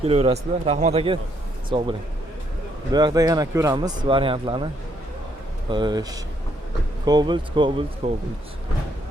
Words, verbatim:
kelaverasizlar. Rahmat aka, sog' bo'ling. Bu yoqda yana ko'ramiz variantlarni. Xo'sh. Cobalt, Cobalt, Cobalt.